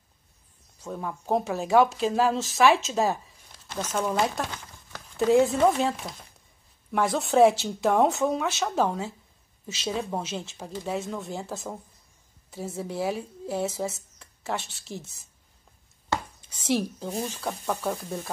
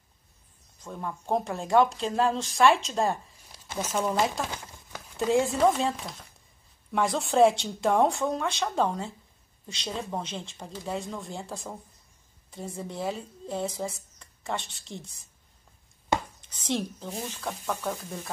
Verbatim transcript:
Foi uma compra legal, porque na, no site da, da Salonite tá treze reais e noventa centavos. Mas o frete, então, foi um achadão, né? O cheiro é bom, gente. Paguei dez reais e noventa centavos, são trezentos mililitros, é S O S Cachos Kids. Sim, eu uso para o cabelo